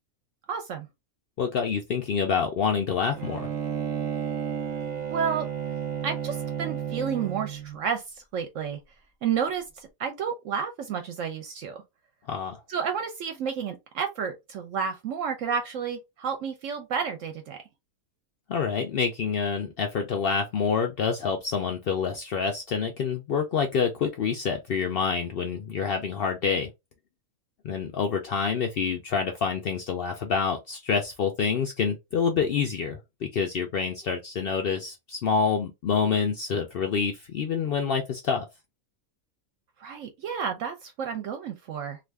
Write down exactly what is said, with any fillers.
Awesome. What got you thinking about wanting to laugh more? Well, I've just been feeling more stressed lately and noticed I don't laugh as much as I used to. Ah, So I want to see if making an effort to laugh more could actually help me feel better day to day. all right. Making an effort to laugh more does help someone feel less stressed, and it can work like a quick reset for your mind when you're having a hard day. And then over time, if you try to find things to laugh about, stressful things can feel a bit easier because your brain starts to notice small moments of relief, even when life is tough. Right. Yeah, that's what I'm going for.